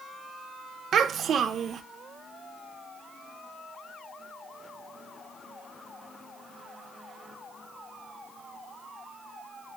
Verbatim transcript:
Axel.